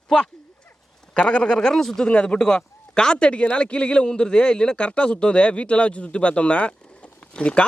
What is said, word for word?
பா கர கர கர கரன்னு சுற்றுதுங்க. அது போட்டுக்கோ. காற்று அடிக்கிறதுனால கீழே கீழே ஊந்துருது. இல்லைன்னா கரெக்டாக சுற்றுது. வீட்டிலலாம் வச்சு சுற்றி பார்த்தோம்னா இது